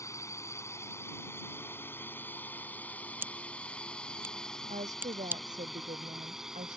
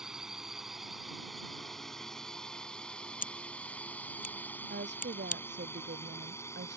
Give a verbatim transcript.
As for that, said the good man, I